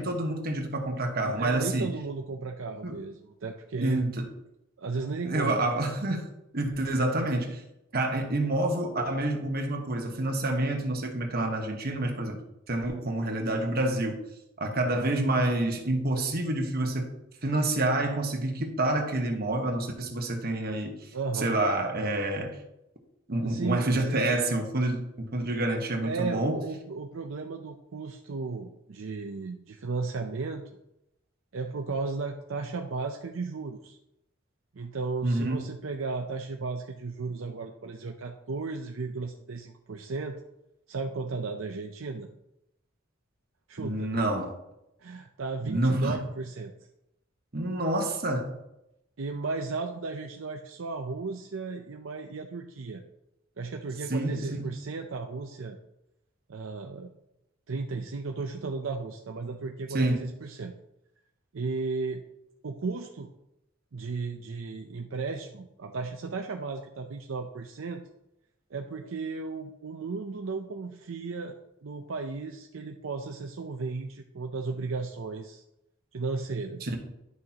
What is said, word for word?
todo mundo tem dinheiro para comprar carro, mas é, assim... Nem todo mundo compra carro mesmo, até porque ent... às vezes nem eu, a... Exatamente. Imóvel, a mesma, a mesma coisa. Financiamento, não sei como é que é lá na Argentina, mas, por exemplo, tendo como realidade o Brasil, a cada vez mais impossível de você financiar e conseguir quitar aquele imóvel, a não ser se você tem aí, uhum. sei lá, é, um, um F G T S, um fundo, um fundo de garantia muito é, bom. O, o problema do custo de, de financiamento é por causa da taxa básica de juros. Então, uhum. se você pegar a taxa básica de juros agora do Brasil é quatorze vírgula setenta e cinco por cento, sabe quanto está da Argentina? Chuta. Não. Está vinte e nove por cento. Nossa! E mais alto da Argentina, eu acho que só a Rússia e, mais, e a Turquia. Eu acho que a Turquia é quarenta e seis por cento, a Rússia uh, trinta e cinco por cento, eu estou chutando da Rússia, tá? Mas a Turquia é quarenta e seis por cento. Sim. E o custo de, de empréstimo, a taxa, essa taxa básica está vinte e nove por cento, é porque o, o mundo não confia no país que ele possa ser solvente quanto às obrigações financeiras. Sim.